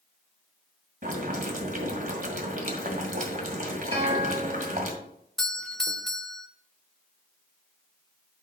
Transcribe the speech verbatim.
(no speech)